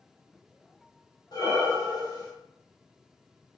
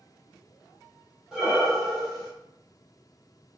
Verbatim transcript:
(no speech)